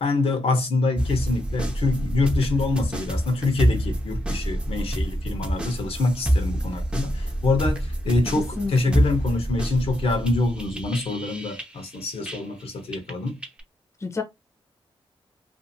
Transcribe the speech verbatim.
Ben de aslında kesinlikle Türk, yurt dışında olmasa bile aslında Türkiye'deki yurt dışı menşeili firmalarda çalışmak isterim bu konu hakkında. Bu arada e, çok Kesinlikle. teşekkür ederim konuşma için. Çok yardımcı oldunuz bana. Sorularımı da aslında size sorma fırsatı yakaladım. Rica